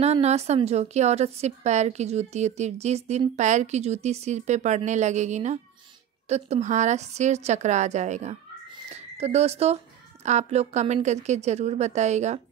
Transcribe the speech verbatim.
ना ना समझो कि औरत सिर्फ पैर की जूती होती है। जिस दिन पैर की जूती सिर पे पड़ने लगेगी ना तो तुम्हारा सिर चकरा जाएगा। तो दोस्तों आप लोग कमेंट करके ज़रूर बताइएगा